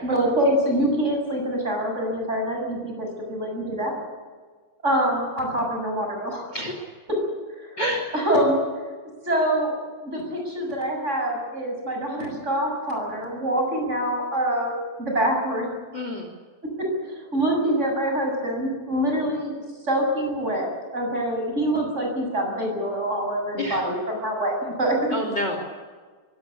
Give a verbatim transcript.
Really quick, so you can't sleep in the shower for the entire night. You'd be pissed if we let you do that. Um, on top of your water bill. um, so the picture that I have is my daughter's godfather walking out uh, the bathroom, mm. looking at my husband, literally soaking wet. Okay, he looks like he's got baby oil all over his body from how wet he was. Oh no.